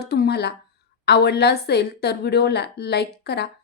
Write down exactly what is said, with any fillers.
तुम्हाला आवडला असेल तर व्हिडिओला लाईक करा.